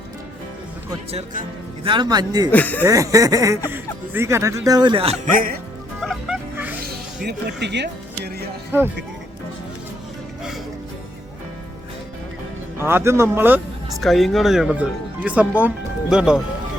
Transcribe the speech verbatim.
കൊച്ചേർക്ക ഇതാണ് മഞ്ഞ്. നീ കണ്ടിട്ടുണ്ടാവൂല. പൊട്ടിക്ക് ചെറിയ. ആദ്യം നമ്മള് സ്കൈയിങ് ആണ് ചെയ്യണത്. ഈ സംഭവം ഇതുണ്ടോ,